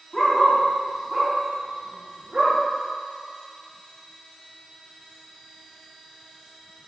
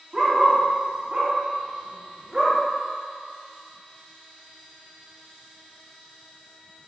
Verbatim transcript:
(no speech)